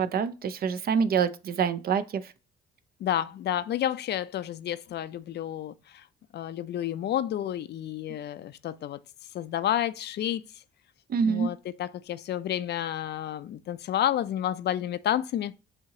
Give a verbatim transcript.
Да? То есть вы же сами делаете дизайн платьев? Да, да. Но я вообще тоже с детства люблю, э, люблю и моду, и, э, что-то вот создавать, шить. Мгм. Вот. И так как я всё время танцевала, занималась бальными танцами